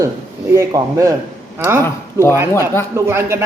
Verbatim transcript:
นี่ไอ้กล่องเด้อเอาลูกหลานกับลูกหลานกัน